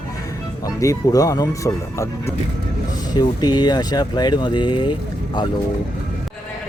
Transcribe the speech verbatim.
अगदी पुढं आणून सोडलं. अगदी शेवटी अशा फ्लाईटमध्ये आलो.